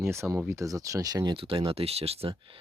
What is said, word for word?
Niesamowite zatrzęsienie tutaj na tej ścieżce.